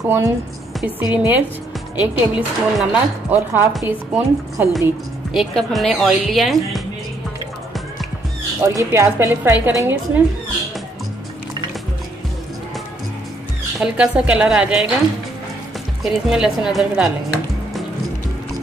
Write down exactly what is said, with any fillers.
Spoon पिसी हुई मिर्च, एक टेबल स्पून नमक और हाफ टी स्पून हल्दी। एक कप हमने ऑयल लिया है और ये प्याज पहले फ्राई करेंगे। इसमें हल्का सा कलर आ जाएगा, फिर इसमें लहसुन अदरक डालेंगे।